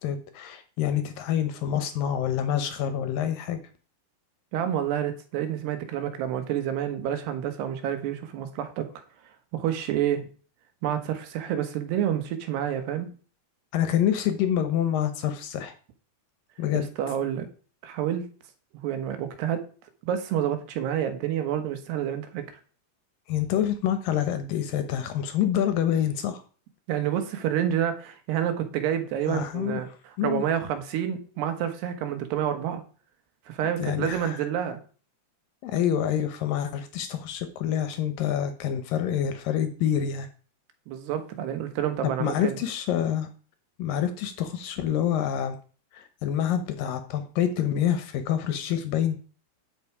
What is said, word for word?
ت يعني تتعيّن في مصنع والّا مشغل والّا أي حاجة. يا عم والله يا ريت تلاقيني سمعت كلامك لمّا قُلت لي زمان بلاش هندسة ومش عارف إيه وشوف لمصلحتك، واخش إيه، معهد صرف صحي، بس الدنيا ما مشيتش معايا فاهم؟ أنا كان نفسي تجيب مجموع معهد صرف صحي يا اسطى بجد. هاقول لك، حاولت ويعني واجتهدت بس ما ضبطتش معايا، الدنيا برضه مش سهلة زي ما أنت فاكر. هي أنت وقفت معاك على قد إيه ساعتها خمسمية درجة باين صح؟ يعني بُص في الrange ده، يعني أنا كنت جايب يا تقريبًا عم إمم، أربعمية وخمسين ومعهد صرف صحي كان من تلتمية وأربعة، ففاهم كنت يعني لازم ح أنزل لها. أيوه، أيوه، فما عرفتش تخش الكلية عشان أنت كان فرق الفرق كبير يعني. بالضبط، بعدين قُلت لهم طب أنا طب ما ممكن. عرفتش ما عرفتش تخش اللي هو المعهد بتاع تنقية المياه في كفر الشيخ باين؟